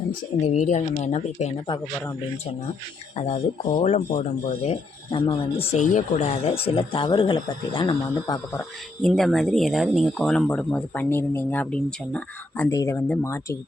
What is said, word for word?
Friends, இந்த வீடியோவில் நம்ம என்ன இப்போ என்ன பார்க்க போகிறோம் அப்படின்னு சொன்னால், அதாவது கோலம் போடும்போது நம்ம வந்து செய்யக்கூடாத சில தவறுகளை பற்றி தான் நம்ம வந்து பார்க்க போகிறோம். இந்த மாதிரி ஏதாவது நீங்கள் கோலம் போடும்போது பண்ணியிருந்தீங்க அப்படின்னு சொன்னால் அந்த இதை வந்து மாற்றிக்கிட்டு